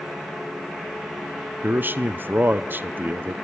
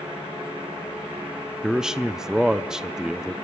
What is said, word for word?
"Heresy and fraud," said the other.